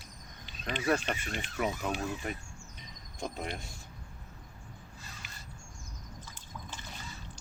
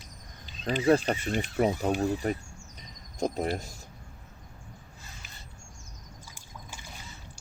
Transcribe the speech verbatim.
Ten zestaw się nie wplątał, bo tutaj... Co to jest?